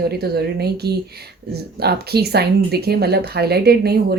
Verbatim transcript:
हो रही तो ज़रूरी नहीं कि आपकी साइन दिखे, मतलब हाईलाइटेड नहीं हो रही